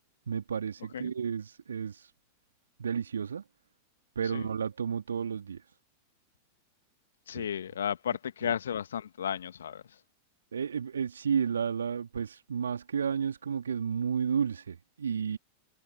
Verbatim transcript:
Me parece Ok. que es, es deliciosa, pero Sí. no la tomo todos los días. Eh, Sí, aparte que sí, hace bastante daño, ¿sabes? Eh, eh, eh, sí, la, la, pues más que daño es como que es muy dulce